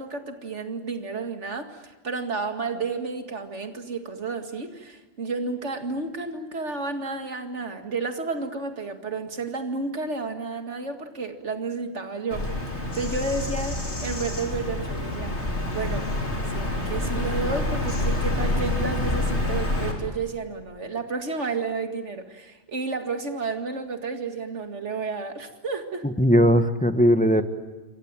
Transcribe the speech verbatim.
nunca te piden dinero ni nada, pero andaba mal de medicamentos y de cosas así. Yo nunca, nunca, nunca daba nada a nada. De las hojas nunca me pedían, pero en Zelda nunca le daba nada a nadie porque las necesitaba yo. Entonces yo decía en Red Dead Redemption, decía, bueno, que sí le doy porque es que qué tal que las necesito. Entonces yo decía, no, no, la próxima vez le doy dinero. Y la próxima vez me lo encontré y yo decía, no, no le voy a dar. Dios, qué horrible.